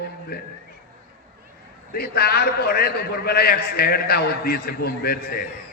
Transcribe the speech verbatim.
তারপরে দুপুরবেলায় এক সেট দাওয়াত দিয়েছে বোম্বের সেট।